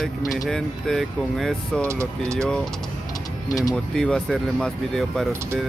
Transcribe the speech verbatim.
Mi gente, con eso lo que yo me motiva a hacerle más video para ustedes.